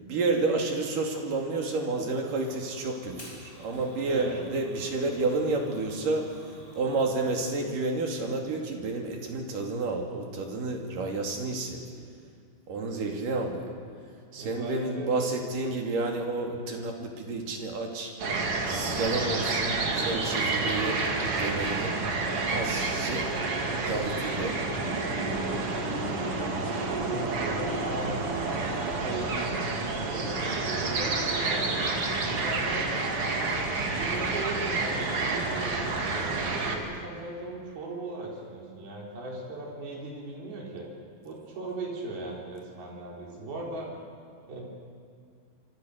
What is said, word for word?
Bir yerde aşırı söz kullanılıyorsa malzeme kalitesi çok kötüdür. Ama bir yerde bir şeyler yalın yapılıyorsa o malzemesine güveniyor, sana diyor ki benim etimin tadını al, o tadını, rayasını hisset. Onun zevkini al. Senin benim bahsettiğin gibi yani o tırnaklı pide içini aç, yalan olsun, güzel bir şekilde ye, yemeğini, azıcık davet ediyor. Çorba olarak çıkıyorsun, yani karşı taraf ne yediğini bilmiyor ki. O çorba içiyor yani resmen neredeyse. Bu arada